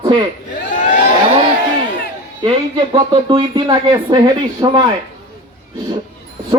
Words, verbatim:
হচ্ছে। এমনকি এই যে গত দুই দিন আগে সেহেরির সময়